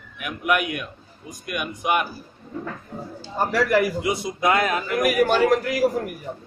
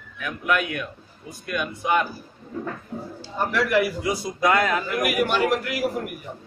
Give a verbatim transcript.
Employee है उसके अनुसार आप बैठ जाइए। जो सुविधाएं अन्य लोगों को